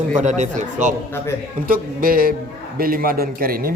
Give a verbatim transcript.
pada deflip flop. Untuk B B lima don't care ini